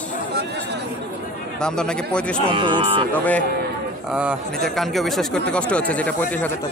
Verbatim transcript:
দাম দর নাকি পঁয়ত্রিশ পর্যন্ত উঠছে, তবে নিজের কানকেও বিশ্বাস করতে কষ্ট হচ্ছে যেটা পঁয়ত্রিশ হাজার টাকা।